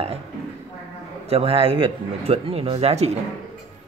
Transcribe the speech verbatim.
một trăm hai cái huyệt chuẩn thì nó giá trị đấy.